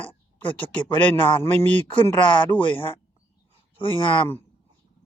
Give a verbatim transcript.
ก็จะเก็บไว้ได้นานไม่มีขึ้นราด้วยฮะสวยงาม